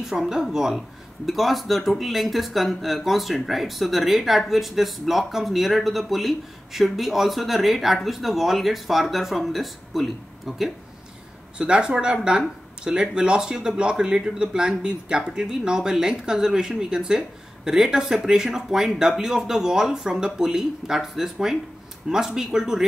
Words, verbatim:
from the wall, because the total length is con uh, constant, right? So the rate at which this block comes nearer to the pulley should be also the rate at which the wall gets farther from this pulley. Okay, so that's what I've done. So let velocity of the block related to the plank be capital V. Now by length conservation we can say rate of separation of point W of the wall from the pulley, that's this point, must be equal to rate